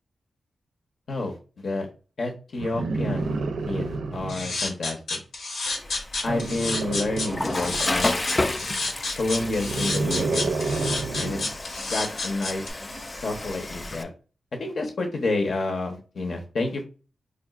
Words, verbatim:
Oh, the Ethiopian myths are fantastic. I've been learning about the Colombian civilization, and it's got a nice chocolatey depth. I think that's for today, uh, Tina. Thank you